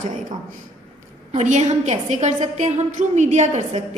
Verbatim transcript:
जाएगा। और ये हम कैसे कर सकते हैं? हम थ्रू मीडिया कर सकते हैं।